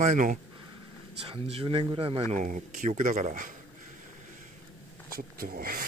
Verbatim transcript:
前のさんじゅうねんぐらい前の記憶だからちょっと